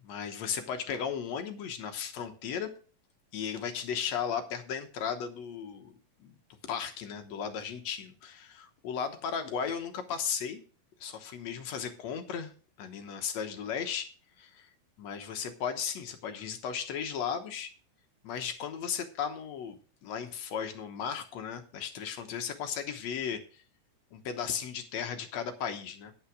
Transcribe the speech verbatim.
Mas você pode pegar um ônibus na fronteira e ele vai te deixar lá perto da entrada do, do parque, né? Do lado argentino. O lado paraguaio eu nunca passei, só fui mesmo fazer compra ali na Cidade do Leste. Mas você pode sim, você pode visitar os três lados, mas quando você tá no, lá em Foz, no marco, né, das três fronteiras, você consegue ver um pedacinho de terra de cada país, né?